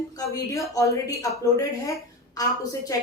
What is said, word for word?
का video already uploaded है, आप उसे चेक